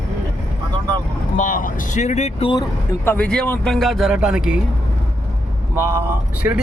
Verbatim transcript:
మా షిరిడి టూర్ ఇంత విజయవంతంగా జరగటానికి మా షిరిడి